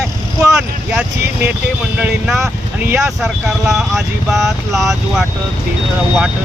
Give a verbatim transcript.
पण याची नेते मंडळींना आणि या सरकारला अजिबात लाज वाटत वाटत